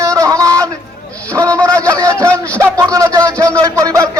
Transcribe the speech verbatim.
রহমান সমবেদনা জানিয়েছেন, সম্বর্ধনা জানিয়েছেন ওই পরিবারকে।